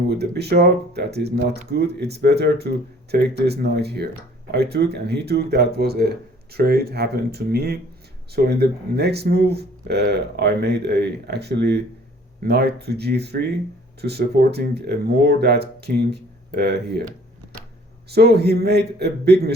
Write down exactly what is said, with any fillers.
with the bishop. That is not good. It's better to take this knight here. I took and he took. That was a trade happened to me. So in the next move, uh, I made a actually knight to g three to supporting uh, more that king uh, here. So he made a big mistake.